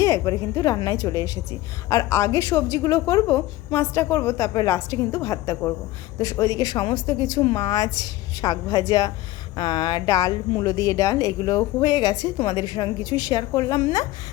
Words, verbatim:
একবারে কিন্তু রান্নায় চলে এসেছি। আর আগে সবজিগুলো করব, মাছটা করব, তারপরে লাস্টে কিন্তু ভাতটা করব। তো ওইদিকে সমস্ত কিছু মাছ, শাক ভাজা, ডাল, মূলো দিয়ে ডাল, এগুলো হয়ে গেছে। তোমাদের সঙ্গে কিছুই শেয়ার করলাম না,